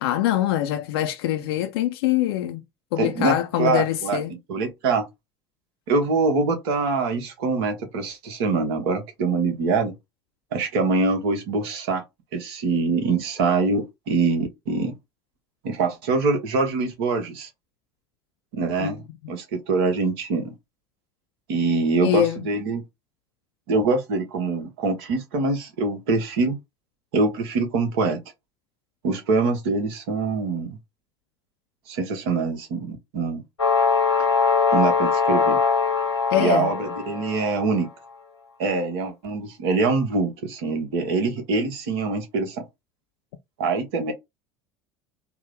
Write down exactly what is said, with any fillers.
Ah, não, é, já que vai escrever, tem que É, né, publicar como claro, deve claro, tem ser. que publicar. Eu vou, vou botar isso como meta para essa semana. Agora que deu uma aliviada, acho que amanhã eu vou esboçar esse ensaio e, e, e faço. O senhor Jorge Luiz Borges, né, o escritor argentino. E eu gosto É, dele, eu gosto dele como contista, mas eu prefiro, eu prefiro como poeta. Os poemas dele são sensacionais, assim, não, não dá para descrever. E a é, obra dele é única. É, ele é um, dos- ele é um vulto, assim, ele, ele, ele sim é uma inspiração. Aí também,